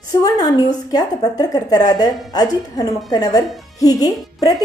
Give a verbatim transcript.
ಸುವರ್ಣ news ಖ್ಯಾತ ಪತ್ರಕರ್ತರಾದ ಅಜಿತ್ ಹನುಮಕ್ಕನವರ್ ಹೀಗೆ ಪ್ರತಿ